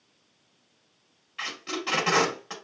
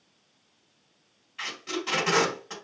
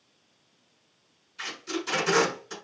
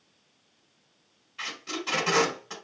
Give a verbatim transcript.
(no speech)